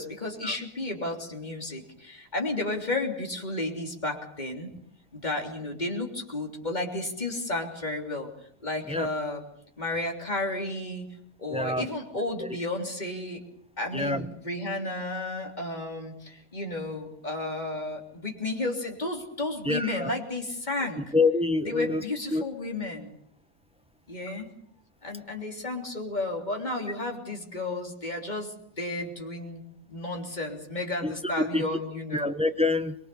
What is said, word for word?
because it should be about the music. I mean, there were very beautiful ladies back then that you know they looked good, but like they still sang very well, like Yeah, uh, Mariah Carey or yeah, even old Beyonce. I yeah, mean, Rihanna, um, you know, uh, Whitney Houston. Those those yeah. women, like they sang. Very, They were very, beautiful women. Yeah. And and they sang so well. But now you have these girls, they are just there doing nonsense. Megan the including Stallion, you know. Megan.